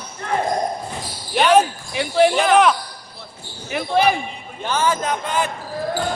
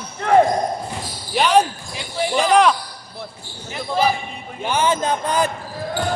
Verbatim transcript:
Yan! M two N na! M two N! Yan, dapat!